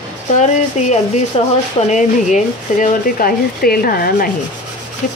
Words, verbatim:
तर ती अगदी सहजपणे भिगेल, त्याच्यावरती काहीच तेल राहणार नाही.